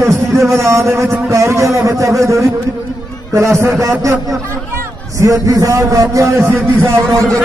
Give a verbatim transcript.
कुश्ती के मैदान कारिया का बच्चा फिर जोड़ी क्लासर कारिया सी एच पी साहब कारिया सी एच पी साहब